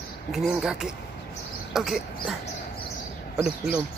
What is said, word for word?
Giniin kaki. Oke. Aduh, belum.